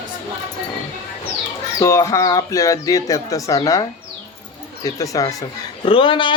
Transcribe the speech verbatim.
तो हा आपल्याला देतात तसा ना, ते तसा असं रोहन